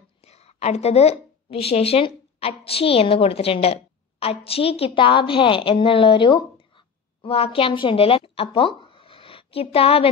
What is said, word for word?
അടുത്തത് വിശേഷൺ അച്ഛി എന്ന് കൊടുത്തിട്ടുണ്ട്. അച്ഛി കിതാബ് ഹേ എന്നുള്ളൊരു വാക്യാംശം ഉണ്ടല്ലേ. അപ്പോൾ കിതാബ്